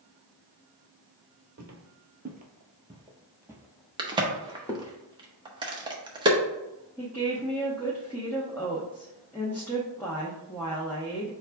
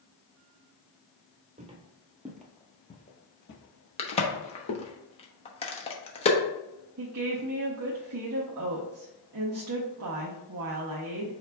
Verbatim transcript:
He gave me a good feed of oats, and stood by while I ate